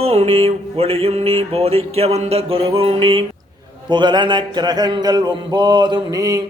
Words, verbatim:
நீ ஒளியும் நீ போதிக்க வந்த குருவும் நீ புகழன கிரகங்கள் ஒம்போதும் நீ